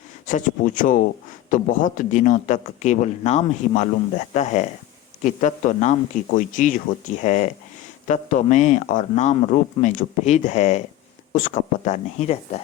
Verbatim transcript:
सच पूछो तो बहुत दिनों तक केवल नाम ही मालूम रहता है कि तत्व नाम की कोई चीज़ होती है। तत्व में और नाम रूप में जो भेद है उसका पता नहीं रहता है।